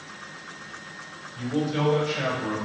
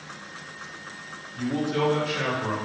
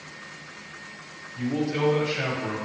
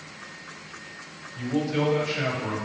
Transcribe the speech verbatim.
You will tell that chaperone